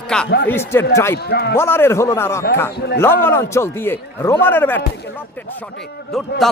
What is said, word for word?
State drive, বলারের হলো না রক্ষা। লঙ্গন অঞ্চল দিয়ে রোমানের ব্যাট থেকে লফটেড শটে দুর্দান্ত